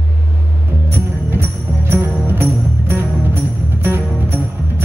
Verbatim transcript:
(no speech)